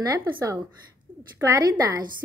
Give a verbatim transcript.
né, pessoal? De claridade.